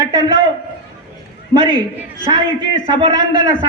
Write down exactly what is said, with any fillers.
మరి సాహితీ సభరాంగణ